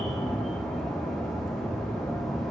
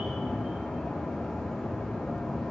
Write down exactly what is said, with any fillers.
(no speech)